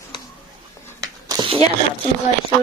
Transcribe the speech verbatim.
Gel kartımızı açıyoruz.